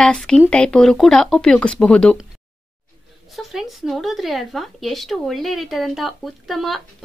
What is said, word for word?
Skin type ಅವರು ಕೂಡ ಉಪಯೋಗಿಸಬಹುದು. ಸೊ ಫ್ರೆಂಡ್ಸ್, ನೋಡಿದ್ರಿ ಅಲ್ವಾ ಎಷ್ಟು ಒಳ್ಳೆ ರೀತಿಯಾದಂತಹ ಉತ್ತಮ